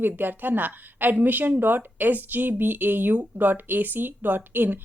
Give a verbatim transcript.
विद्यार्थ्यांना admission dot S G B A U dot A C dot in